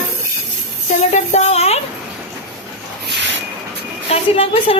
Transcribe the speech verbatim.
Sellotape দাও আর কাঁচি লাগবে।